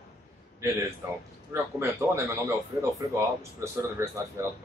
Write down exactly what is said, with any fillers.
Beleza, então. Tu já comentou, né? Meu nome é Alfredo, Alfredo Alves, professor da Universidade Federal do